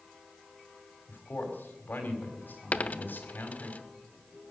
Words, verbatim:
Of course, Boniface was counting.